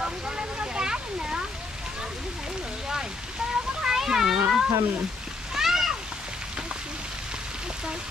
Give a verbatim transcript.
Đó, hôm